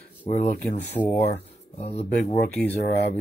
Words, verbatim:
we're looking for uh, the big rookies are obviously